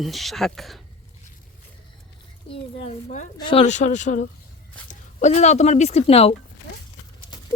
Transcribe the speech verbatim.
শাক সরো সরো সরো ওই যে দাও তোমার বিস্কিট নাও